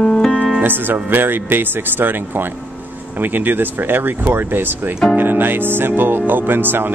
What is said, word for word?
This is our very basic starting point. And we can do this for every chord basically. Get a nice, simple, open sounding